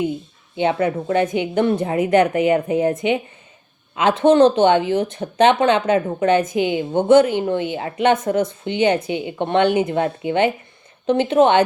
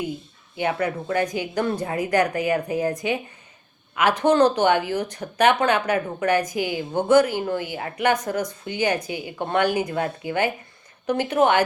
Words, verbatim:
એ આપણા ઢોકળા છે એકદમ જાળીદાર તૈયાર થયા છે. આથો નહોતો આવ્યો છતાં પણ આપણા ઢોકળા છે વગર ઈનોએ આટલા સરસ ફૂલ્યા છે એ કમાલની જ વાત કહેવાય. તો મિત્રો